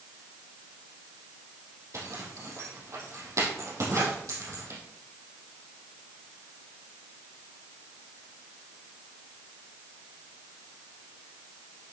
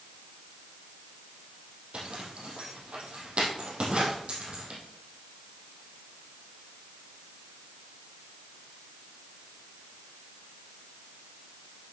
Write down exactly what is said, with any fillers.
(no speech)